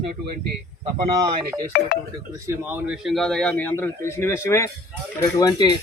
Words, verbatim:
చేసినటువంటి తపన, ఆయన చేసినటువంటి కృషి మామూలు విషయం కాదయ్యా, మీ అందరికి తెలిసిన విషయమే. మరి అటువంటి